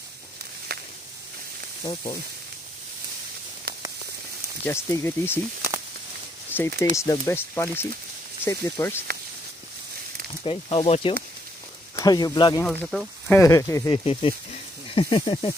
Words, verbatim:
Purple. Just take it easy. Safety is the best policy. Safety first. Okay, how about you? Are you vlogging also too?